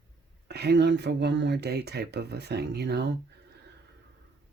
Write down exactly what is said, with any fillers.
hang on for one more day type of a thing, you know?